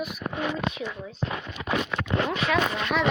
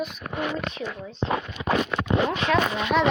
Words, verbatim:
Скучилась. Ну, сейчас загадаю.